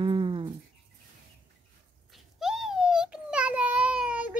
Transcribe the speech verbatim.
Hmm.